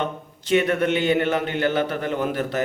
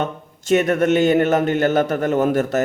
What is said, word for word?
ಛೇದದಲ್ಲಿ ಏನಿಲ್ಲ ಅಂದ್ರೆ ಇಲ್ಲೆಲ್ಲ ತದಲ್ಲಿ ಒಂದು ಇರ್ತಾ